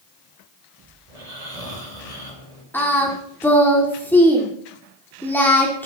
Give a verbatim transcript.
Apple seed, like